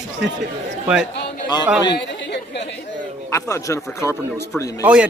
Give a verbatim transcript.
but um, I mean, I thought Jennifer Carpenter was pretty amazing. Oh yeah,